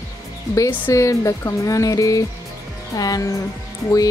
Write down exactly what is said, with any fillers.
visit the community and we